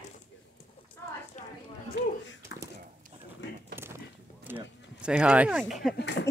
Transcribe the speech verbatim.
Yeah. Say hi.